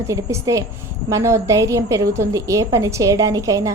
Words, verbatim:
తినిపిస్తే మనోధైర్యం పెరుగుతుంది. ఏ పని చేయడానికైనా